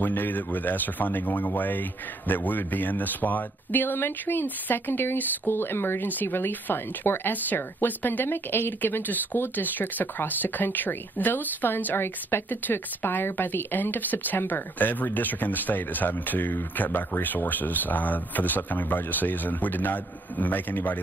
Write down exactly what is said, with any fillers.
We knew that with ESSER funding going away that we would be in this spot. The Elementary and Secondary School Emergency Relief Fund, or ESSER, was pandemic aid given to school districts across the country. Those funds are expected to expire by the end of September. Every district in the state is having to cut back resources uh, for this upcoming budget season. We did not make anybody